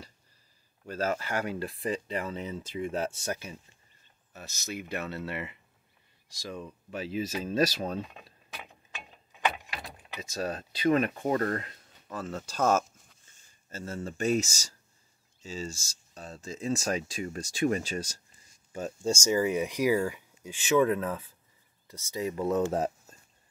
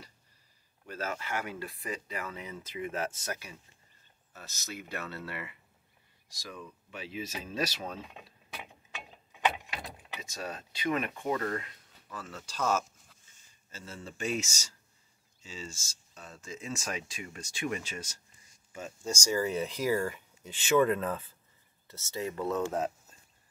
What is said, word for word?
without having to fit down in through that second uh, sleeve down in there. So by using this one, it's a two and a quarter on the top, and then the base is uh, the inside tube is two inches, but this area here is short enough to stay below that